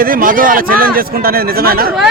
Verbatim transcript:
ఇది మధు వాళ్ళ చెల్లెని చేసుకుంటా అనేది నిజమేనా?